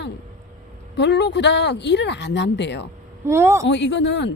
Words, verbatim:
별로 그닥 일을 안 한대요. 어? 어 이거는